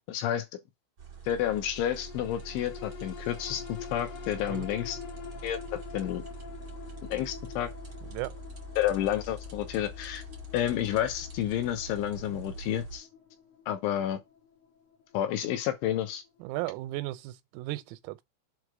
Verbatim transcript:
Das heißt, der, der am schnellsten rotiert, hat den kürzesten Tag. Der, der am längsten rotiert, hat den längsten Tag. Ja. Der, der am langsamsten rotiert. Ähm, ich weiß, dass die Venus sehr langsam rotiert, aber oh, ich, ich sag Venus. Ja, und Venus ist richtig.